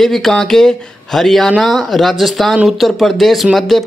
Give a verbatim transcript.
ये भी कहाँ के? हरियाणा, राजस्थान, उत्तर प्रदेश, मध्य